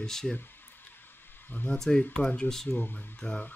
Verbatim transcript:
斜线。好，那这一段就是我们的